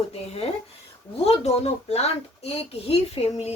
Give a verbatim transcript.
होते हैं वो दोनों प्लांट एक ही फैमिली